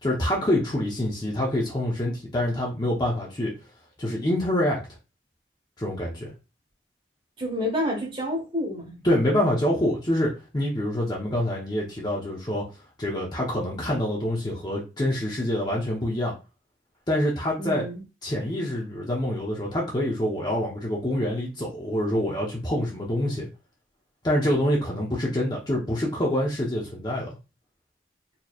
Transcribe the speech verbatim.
就是它可以处理信息，它可以操纵身体，但是它没有办法去就是 interact 这种感觉，就没办法去交互嘛。对，没办法交互。就是你比如说咱们刚才你也提到，就是说这个他可能看到的东西和真实世界的完全不一样，但是他在潜意识，比如在梦游的时候，他可以说我要往这个公园里走，或者说我要去碰什么东西，但是这个东西可能不是真的，就是不是客观世界存在的。